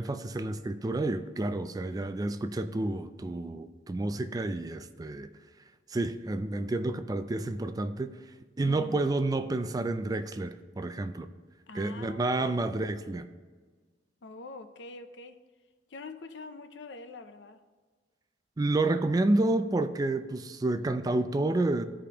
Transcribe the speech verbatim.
énfasis en la escritura y claro, o sea, ya, ya escuché tu, tu, tu música y este, sí, en- entiendo que para ti es importante y no puedo no pensar en Drexler, por ejemplo, que me Ah, ok. mama Drexler. Oh, ok, ok. Yo no he escuchado mucho de él, la verdad. Lo recomiendo porque, pues, eh, cantautor.